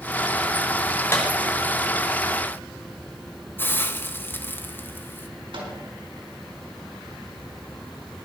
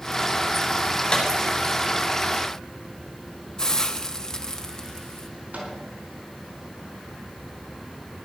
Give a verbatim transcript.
(no speech)